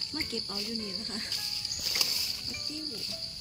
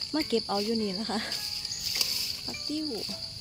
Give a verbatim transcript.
มาเก็บเอาอยู่นี่นะคะผักติ้ว